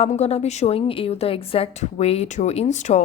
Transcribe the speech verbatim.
I'm gonna be showing you the exact way to install